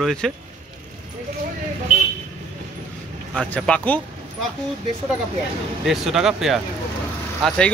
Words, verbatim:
রয়েছে। আচ্ছা পাকু পাকু দেড়শো টাকা পেয়ার দেড়শো টাকা পেয়ার। আচ্ছা